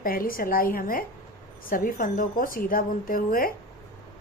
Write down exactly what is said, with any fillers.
पहली सिलाई हमें सभी फंदों को सीधा बुनते हुए